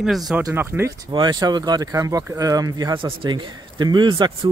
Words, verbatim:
Ist es heute Nacht nicht, weil ich habe gerade keinen Bock, ähm, wie heißt das Ding, den Müllsack zu